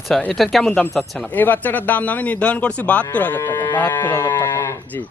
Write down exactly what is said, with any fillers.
আচ্ছা, এটার কেমন দাম চাচ্ছেন আপনি? এই বাচ্চাটার দাম আমি নির্ধারণ করছি বাহাত্তর হাজার টাকা। বাহাত্তর হাজার টাকা, জি।